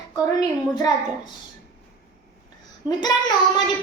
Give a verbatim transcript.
करून मुद्रा इतिहास. मित्रांनो, माझे